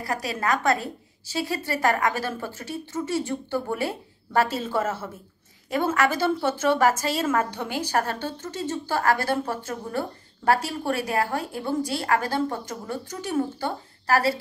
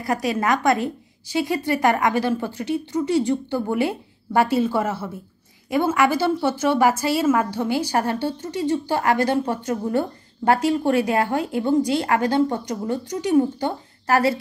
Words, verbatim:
দেখাতে না পারে সেক্ষেত্রে তার আবেদনপত্রটি ত্রুটিযুক্ত বলে বাতিল করা হবে এবং আবেদনপত্র বাছাইয়ের মাধ্যমে সাধারণত ত্রুটিযুক্ত আবেদনপত্রগুলো বাতিল করে দেওয়া হয় এবং যেই আবেদনপত্রগুলো ত্রুটিমুক্ত তাদের